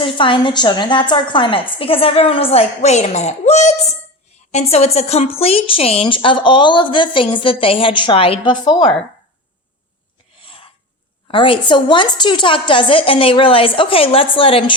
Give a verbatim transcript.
to find the children. That's our climax, because everyone was like, wait a minute, what? And so it's a complete change of all of the things that they had tried before. All right, so once Tutok does it and they realize, okay, let's let him